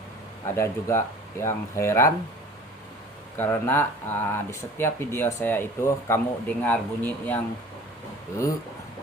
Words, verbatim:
Ada juga yang heran karena uh, di setiap video saya itu kamu dengar bunyi yang uh,